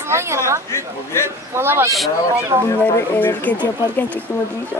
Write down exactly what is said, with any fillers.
Hangi araba? Valla bak. Bunları hareket yaparken çektim o değil.